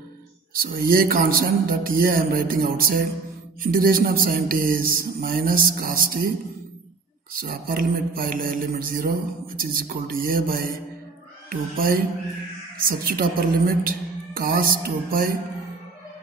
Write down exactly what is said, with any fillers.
So a constant, that a I am writing outside. Integration of sin t is minus cos t. So upper limit by lower limit zero, which is equal to a by two pi. Substitute upper limit cos two pi